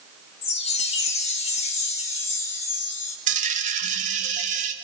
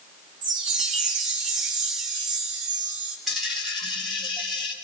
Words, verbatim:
(no speech)